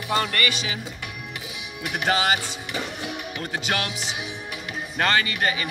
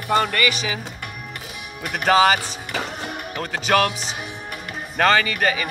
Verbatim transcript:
foundation with the dots and with the jumps. Now I need to